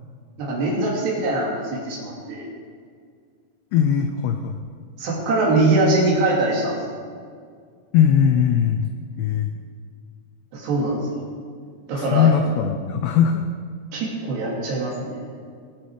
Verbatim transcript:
なんか連続性みたいなのがついてしまって、えー、はいはい。そこから右足に変えたりしたんですよ。うんうんうん。えー、そうなんですよ。だから、結構やっちゃいますね。